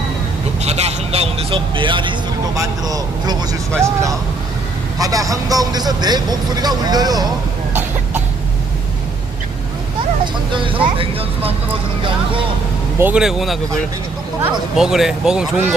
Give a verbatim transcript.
그 바다 한가운데서 메아리 소리도 만들어 들어보실 수가 있습니다. 바다 한가운데서 내 목소리가 울려요. 천장에서 냉장수만 떨어지는 게 아니고 먹으래 고나 그걸 먹으래 먹으면 좋은 거.